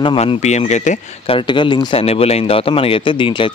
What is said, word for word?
one PM కి అయితే correct గా లింక్స్ ఎనేబుల్ అయిన తర్వాత మనకైతే దీంట్లో